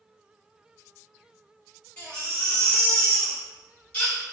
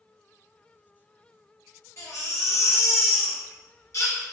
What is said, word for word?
(no speech)